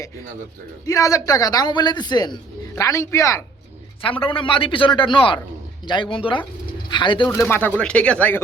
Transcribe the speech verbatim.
তিন হাজার টাকা দামও বলে দিচ্ছেন। রানিং পেয়ার, সামনেটা মানে মাদি পিছনেটা নর। যাই বন্ধুরা, হাড়িতে উঠলে মাথাগুলো ঠেকে যায়।